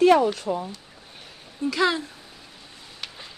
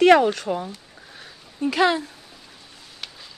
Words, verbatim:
吊床，你看，